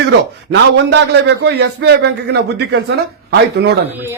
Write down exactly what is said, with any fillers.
ಇದ್ರು ನಾವು ಒಂದಾಗ್ಲೇಬೇಕು. S B I ಬ್ಯಾಂಕ್ಗೆ ನಾವು ಬುದ್ಧಿ ಕಲ್ಸೋಣ. ಆಯ್ತು ನೋಡೋಣ.